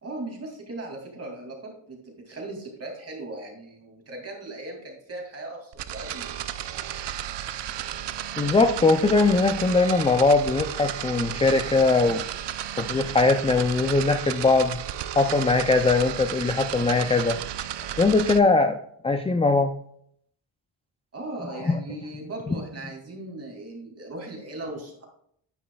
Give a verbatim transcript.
آه، مش بس كده على فكرة، العلاقات بت بتخلّي الذكريات حلوة يعني، وبترجّعنا لأيام كانت فيها الحياة أبسط وأجمل. بالضبط، هو فكرة إننا نكون دايمًا مع بعض ونضحك ونشارك كده تفاصيل حياتنا ونفضل نحكي لبعض حصل معايا كذا وأنت تقول لي حصل معايا كذا، ونفضل كده عايشين مع بعض. آه، يعني برضه إحنا عايزين ال روح العيلة والصحاب